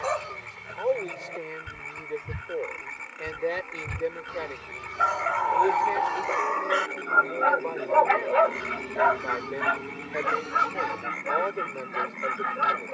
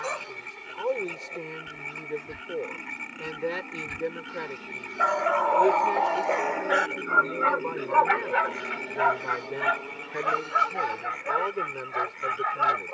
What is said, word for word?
How we stand in need of the poor, and that in democratic means. We attach a certain more by merit than by benefit, and maintain all the members of the community.